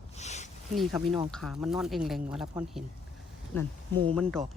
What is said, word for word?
นี่ค่ะพี่น้องค่ะมันนอนเองแรงวะละพ่อนเห็นนั่นหมูมันดอก